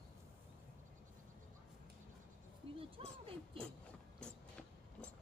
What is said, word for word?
이거 처음 뵙지?